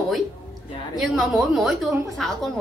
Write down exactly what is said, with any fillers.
mũi. Dạ, nhưng mà mũi mũi tôi không có sợ con mũi.